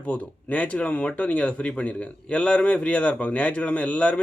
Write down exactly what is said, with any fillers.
போதும். ஞாயிற்றுக்கிழமை மட்டும் நீங்கள் அதை ஃப்ரீ பண்ணியிருக்கேன். எல்லாருமே ஃப்ரீயாக தான் இருப்பாங்க. ஞாயிற்றுக்கிழமை எல்லாருமே